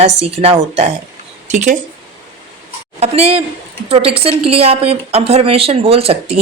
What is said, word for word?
सीखना होता है। ठीक है, अपने प्रोटेक्शन के लिए आप अफर्मेशन बोल सकती हैं।